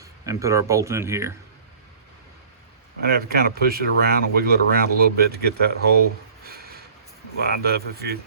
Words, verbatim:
and put our bolt in here. I'd have to kind of push it around and wiggle it around a little bit to get that hole lined up. If you